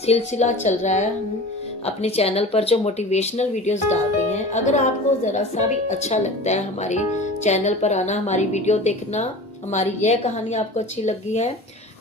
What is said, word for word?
सिलसिला चल रहा है, हम अपने चैनल पर जो मोटिवेशनल वीडियोस डालते हैं। अगर आपको जरा सा भी अच्छा लगता है हमारे चैनल पर आना, हमारी वीडियो देखना, हमारी यह कहानी आपको अच्छी लगी है